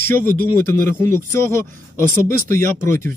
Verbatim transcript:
Що ви думаєте на рахунок цього? Особисто я проти